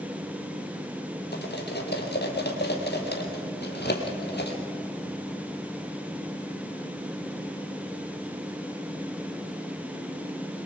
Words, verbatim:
(no speech)